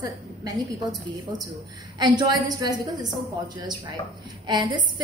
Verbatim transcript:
many people to be able to enjoy this dress because it's so gorgeous, right? And this